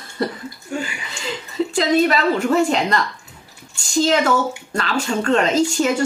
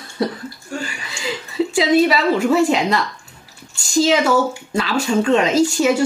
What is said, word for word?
将近一百五十块钱的，切都拿不成个了，一切就。